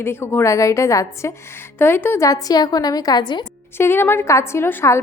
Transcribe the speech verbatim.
দেখো ঘোড়া গাড়িটা যাচ্ছে। তো এই তো যাচ্ছি এখন আমি কাজে। সেদিন আমার কাজ ছিল শাল